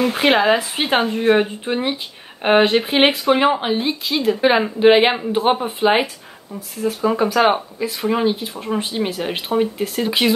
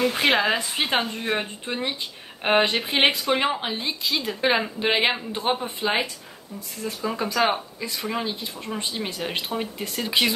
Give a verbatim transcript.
J'ai pris la, la suite hein, du, euh, du tonique. Euh, j'ai pris l'exfoliant liquide de la, de la gamme Drop of Light. Donc ça se présente comme ça. Alors exfoliant liquide, franchement je me suis dit mais j'ai trop envie de tester. Donc ils